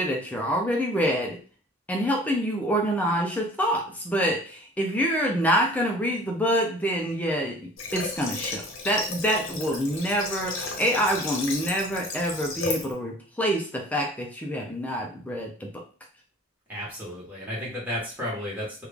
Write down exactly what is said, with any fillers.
that you're already read and helping you organize your thoughts. But if you're not going to read the book, then yeah, it's going to show. That that will never, A I will never, ever be able to replace the fact that you have not read the book. Absolutely. And I think that that's probably, that's the